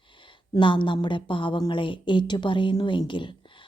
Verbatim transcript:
നാം നമ്മുടെ പാവങ്ങളെ ഏറ്റുപറയുന്നുവെങ്കിൽ